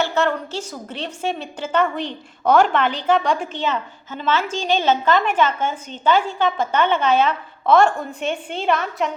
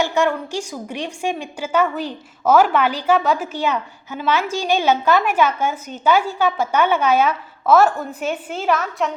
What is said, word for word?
चलकर उनकी सुग्रीव से मित्रता हुई और बाली का वध किया। हनुमान जी ने लंका में जाकर सीता जी का पता लगाया और उनसे श्री रामचंद्र